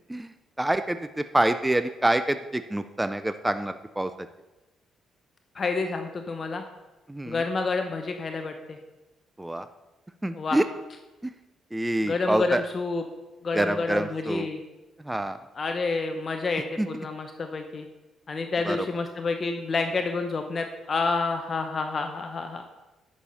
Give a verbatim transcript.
काय काय त्याचे फायदे आणि काय काय त्याचे एक नुकसान आहे, अगर सांगणार की पावसाचे? फायदे सांगतो तुम्हाला. हम्म. गरमागरम भजी खायला भेटते. वा. वाह! की पावसा गरम-गरम सूप, गरम गरम-गरम भजी. सूप. हा. अरे, मजा येते पूर्ण मस्तपैकी आणि त्या दिवशी बरोबर. मस्तपैकी ब्लँकेट घेऊन झोपण्यात आहाहाहाहाहा!